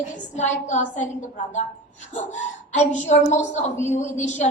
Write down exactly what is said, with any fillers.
It's like uh, selling the product. I'm sure most of you initially